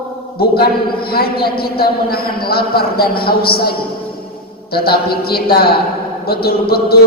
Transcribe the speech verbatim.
bukan hanya kita menahan lapar dan haus saja, tetapi kita betul-betul